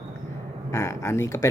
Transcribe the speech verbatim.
อ่าอันนี้ก็เป็น